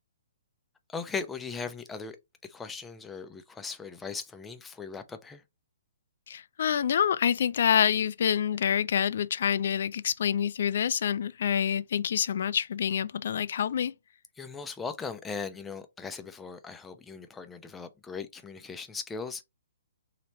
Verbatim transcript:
Okay, well, do you have any other uh, questions or requests for advice from me before we wrap up here? Uh, no, I think that you've been very good with trying to like explain me through this, and I thank you so much for being able to like help me. You're most welcome. And, you know, like I said before, I hope you and your partner develop great communication skills